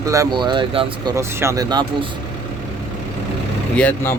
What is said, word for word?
Problemu, elegancko rozsiany nawóz. Jedna